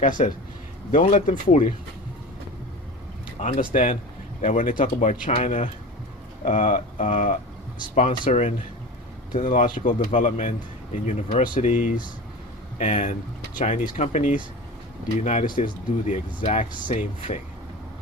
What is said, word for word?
Like I said, don't let them fool you. Understand that when they talk about China uh, uh, sponsoring technological development in universities and Chinese companies, the United States do the exact same thing.